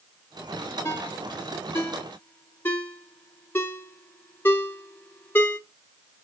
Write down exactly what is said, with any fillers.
(no speech)